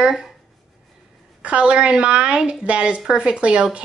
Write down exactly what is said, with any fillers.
color in mind, that is perfectly okay.